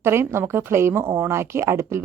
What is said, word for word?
ഇത്രയും നമുക്ക് ഫ്ലെയിം ഓണാക്കി അടുപ്പിൽ